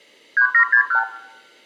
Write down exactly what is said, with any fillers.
(no speech)